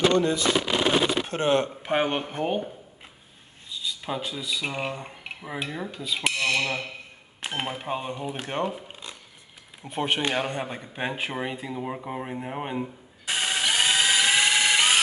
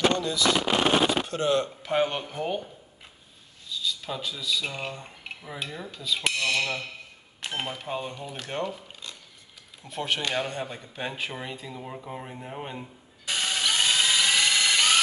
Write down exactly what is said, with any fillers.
doing this, I just put a pilot hole. Let's just punch this uh, right here. This is where I want to want my pilot hole to go. Unfortunately, I don't have like a bench or anything to work on right now, and